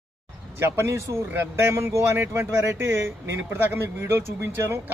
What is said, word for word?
Japanese red diamond Goa అనేటువంటి variety నేను ఇప్పటిదాకా మీకు వీడియో చూపించాను.